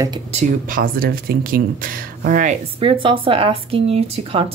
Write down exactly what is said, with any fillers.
to positive thinking. All right, Spirit's also asking you to contemplate